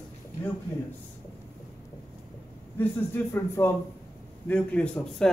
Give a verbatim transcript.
nucleus. This is different from nucleus of cell.